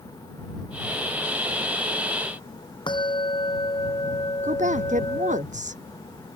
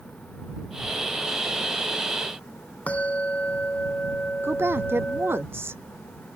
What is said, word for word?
Go back at once.